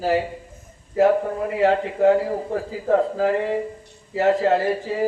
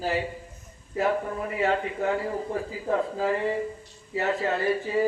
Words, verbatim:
त्याचप्रमाणे या ठिकाणी उपस्थित असणारे या शाळेचे